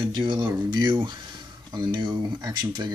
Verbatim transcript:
Do a little review on the new action figure.